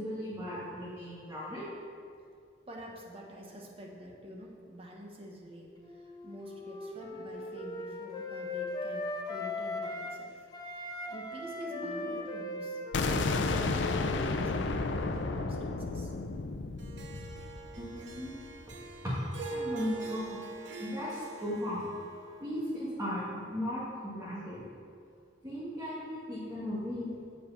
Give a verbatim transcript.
physically but remain grounded? Perhaps, but I suspect that you know balance is late. Most get swept by fame before uh, they can uh, return to themselves. And peace is harder to lose circumstances. Oh, that's profound. Peace is earned, not granted. Fame can be taken away,